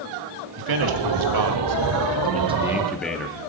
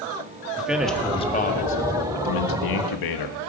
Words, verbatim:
He finished Kurt's bombs and went to the incubator.